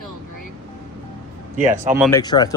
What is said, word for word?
Still agree. Yes, I'm gonna make sure I